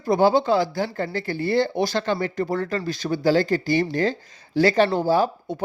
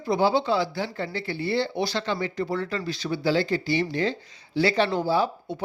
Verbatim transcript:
प्रभावों का अध्ययन करने के लिए ओसाका मेट्रोपॉलिटन विश्वविद्यालय की टीम ने लेकानोवा